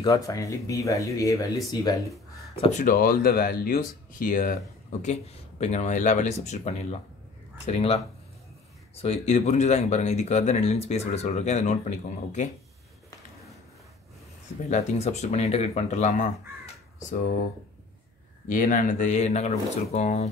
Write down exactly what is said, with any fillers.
got finally B value, A value, C value. Substitute all the values here. Okay. So, we will value substitute pannidala. Seringla. So, this is purinjudha inga parunga. Idukku the Netherlands space vada solrukku. Adha note pannikonga. Okay. So, everything substitute panni integrate pannalamma. So, A na enadhu A enna kandupidichirukom.